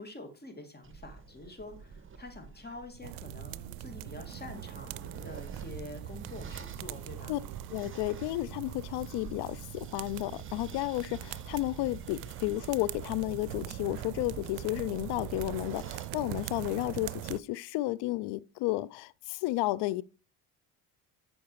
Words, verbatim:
不是有自己的想法，只是说他想挑一些可能自己比较擅长的一些工作去做，对吧？对对对，第一个是他们会挑自己比较喜欢的，然后第二个是他们会比比如说我给他们一个主题，我说这个主题其实是领导给我们的，那我们需要围绕这个主题去设定一个次要的一